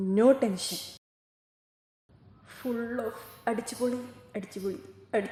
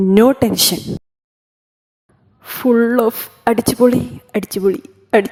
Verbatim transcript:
No tension, full of അടിച്ചുപൊളി അടിച്ചുപൊളി.